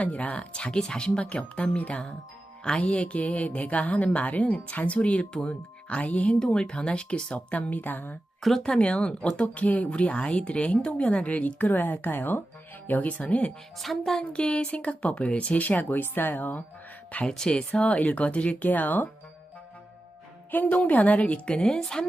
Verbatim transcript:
아니라 자기 자신밖에 없답니다. 아이에게 내가 하는 말은 잔소리일 뿐 아이의 행동을 변화시킬 수 없답니다. 그렇다면 어떻게 우리 아이들의 행동 변화를 이끌어야 할까요? 여기서는 삼 단계 생각법을 제시하고 있어요. 발췌해서 읽어드릴게요. 행동 변화를 이끄는 삼